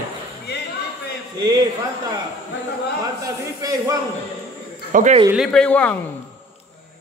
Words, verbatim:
Sí, falta, falta Lipe y Juan. Ok, Lipe y Juan.